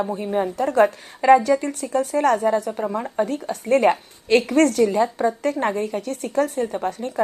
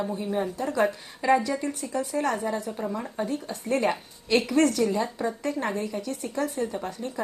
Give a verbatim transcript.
मोहिमेअंतर्गत राज्यातील सिकलसेल आजाराचे प्रमाण अधिक असलेल्या एकवीस जिल्ह्यात प्रत्येक नागरिकाची सिकलसेल तपासणी